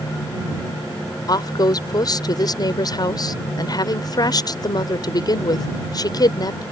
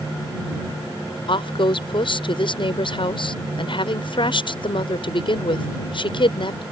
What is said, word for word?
Off goes Puss to this neighbour's house, and having thrashed the mother to begin with, she kidnapped